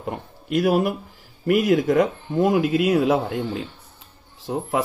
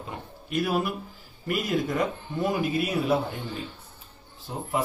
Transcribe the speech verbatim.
இது வந்து மீதி இருக்கிற மூணு டிகிரியும் இதெல்லாம் வரைய முடியும். ஸோ